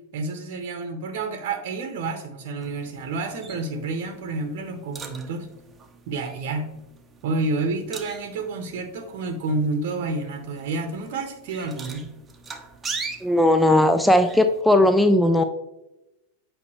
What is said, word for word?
Eso sí sería bueno, porque aunque ah, ellos lo hacen, o sea, la universidad lo hace, pero siempre llevan, por ejemplo, los conjuntos de allá. Porque yo he visto que han hecho conciertos con el conjunto de vallenato de allá. ¿Tú nunca has asistido a alguno? No, nada, o sea, es que por lo mismo, no.